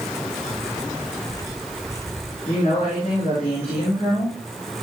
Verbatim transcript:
Do you know anything about the Antietam Colonel?